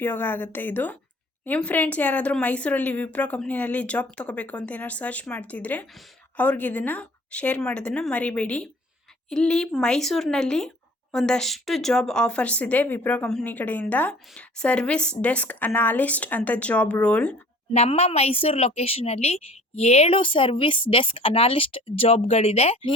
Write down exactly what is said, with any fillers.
ಉಪಯೋಗ ಆಗುತ್ತೆ ಇದು. ನಿಮ್ಮ ಫ್ರೆಂಡ್ಸ್ ಯಾರಾದರೂ ಮೈಸೂರಲ್ಲಿ ವಿಪ್ರೋ ಕಂಪ್ನಿನಲ್ಲಿ ಜಾಬ್ ತೊಗೋಬೇಕು ಅಂತ ಏನಾದ್ರು ಸರ್ಚ್ ಮಾಡ್ತಿದ್ರೆ ಅವ್ರಿಗೆ ಇದನ್ನು ಶೇರ್ ಮಾಡೋದನ್ನು ಮರಿಬೇಡಿ. ಇಲ್ಲಿ ಮೈಸೂರಿನಲ್ಲಿ ಒಂದಷ್ಟು ಜಾಬ್ ಆಫರ್ಸ್ ಇದೆ ವಿಪ್ರೋ ಕಂಪ್ನಿ ಕಡೆಯಿಂದ. ಸರ್ವಿಸ್ ಡೆಸ್ಕ್ ಅನಾಲಿಸ್ಟ್ ಅಂತ ಜಾಬ್ ರೋಲ್. ನಮ್ಮ ಮೈಸೂರು ಲೊಕೇಶನಲ್ಲಿ ಏಳು ಸರ್ವಿಸ್ ಡೆಸ್ಕ್ ಅನಾಲಿಸ್ಟ್ ಜಾಬ್ಗಳಿದೆ.